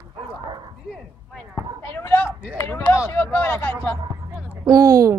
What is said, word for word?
Ahí va. Bien. Bueno, se nubló, se nubló, llegó todo a la cancha. Uh.